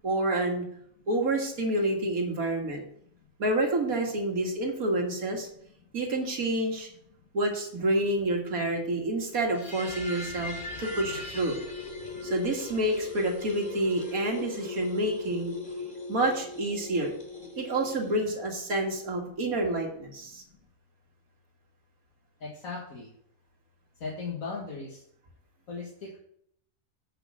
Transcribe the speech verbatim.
or an overstimulating environment. By recognizing these influences, you can change what's draining your clarity instead of forcing yourself to push through. So, this makes productivity and decision making much easier. It also brings a sense of inner lightness. Exactly. Setting boundaries holistic